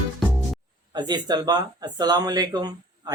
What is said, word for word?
अजीज तलबा, अस्सलाम वालेकुम।